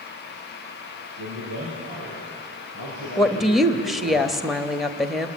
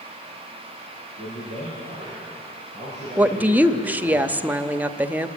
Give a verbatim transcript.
"What do you?" she asked, smiling up at him.